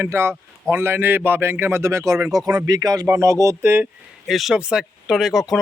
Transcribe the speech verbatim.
পেমেন্টটা অনলাইনে বা ব্যাংকের মাধ্যমে করবেন, কখনো বিকাশ বা নগদে এসব সেক্টরে কখনো